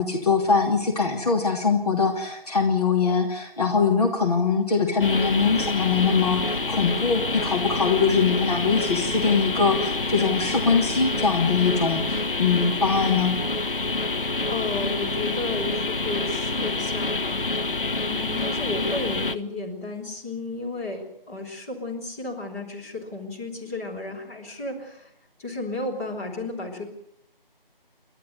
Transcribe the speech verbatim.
一起做饭，一起感受一下生活的柴米油盐，然后有没有可能这个柴米油盐没有你想象的那么恐怖？你考不考虑就是你们两个一起试定一个这种试婚期这样的一种嗯方案呢？呃，我觉得也许可以试一下吧，但是我会有一点点担心，因为呃试婚期的话，那只是同居，其实两个人还是就是没有办法真的把这